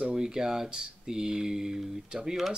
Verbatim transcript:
So we got the W S